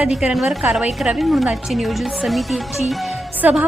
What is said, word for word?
अधिकाऱ्यांवर कारवाई करावी म्हणून आजची नियोजन समितीची सभा